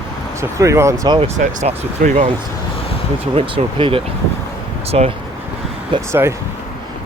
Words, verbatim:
So three rounds, I always say it starts with three rounds. Need to rinse and repeat it. So let's say